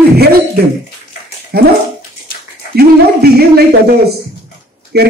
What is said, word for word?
help them, है ना? You will not behave like others.